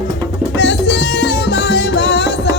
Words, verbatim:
(no speech)